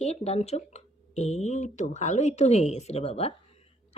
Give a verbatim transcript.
এর ডান চোখ, এই তো ভালোই তো হয়ে গেছে রে বাবা।